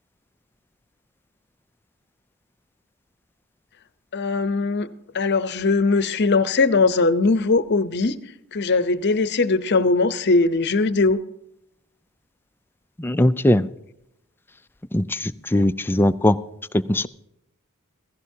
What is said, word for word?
Euh, alors, je me suis lancée dans un nouveau hobby que j'avais délaissé depuis un moment, c'est les jeux vidéo. Ok. Tu, tu, tu joues à quoi? Sur quelle console?